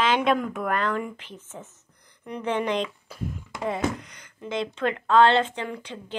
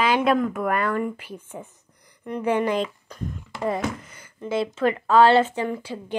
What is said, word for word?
random brown pieces. And then I, uh, they put all of them together.